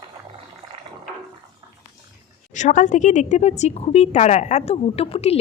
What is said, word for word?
সকাল থেকেই দেখতে পাচ্ছি খুবই তাড়া, এত হুটোপুটি